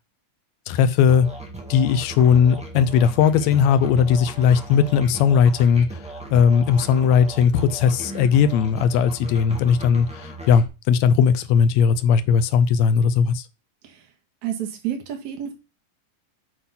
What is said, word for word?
treffe, die ich schon entweder vorgesehen habe oder die sich vielleicht mitten im Songwriting ähm, im Songwriting-Prozess ergeben, also als Ideen, wenn ich dann ja, wenn ich dann rumexperimentiere, zum Beispiel bei Sounddesign oder so was. Also, es wirkt auf jeden